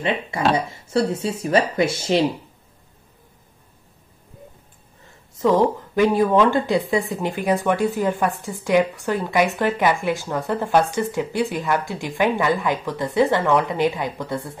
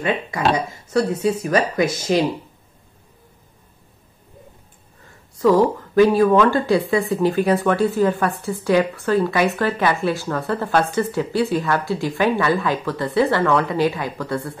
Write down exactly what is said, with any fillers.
Red color. So this is your question. So when you want to test the significance, what is your first step? So in chi-square calculation also, the first step is you have to define null hypothesis and alternate hypothesis.